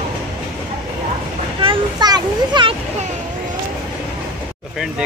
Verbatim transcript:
हम पानी खाते हैं। तो फ्रेंड